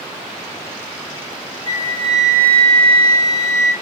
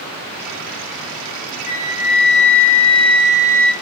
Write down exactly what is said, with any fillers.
(no speech)